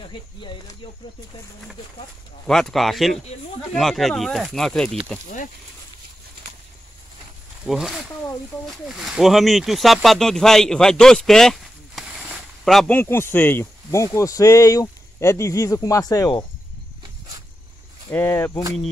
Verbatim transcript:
Quattro caixas, não acredita, não acredita. Ô Raminho, tu sabe para onde vai, vai dois pés? Para Bom Conselho. Bom Conselho é divisa com Maceió. É, bom menino.